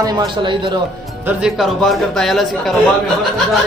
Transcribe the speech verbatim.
माशाल्लाह इधर दर्जे कारोबार करता है, एल आई सी कारोबार में